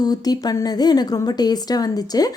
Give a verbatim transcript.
ஊற்றி பண்ணது எனக்கு ரொம்ப டேஸ்ட்டாக வந்துச்சு.